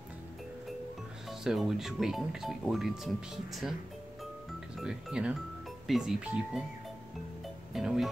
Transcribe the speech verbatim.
So we're just waiting because we ordered some pizza because we're, you know, busy people. You know, we